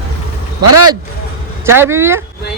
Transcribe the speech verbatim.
મહારાજ ચાય પીવી?